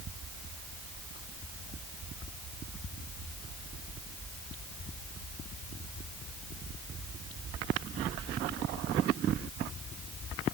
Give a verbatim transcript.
(no speech)